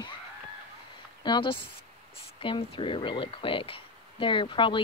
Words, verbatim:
And I'll just skim through really quick. They're probably